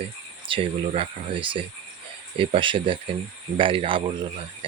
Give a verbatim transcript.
সেগুলো রাখা হয়েছে। এই পাশে দেখেন বাড়ির আবর্জনা।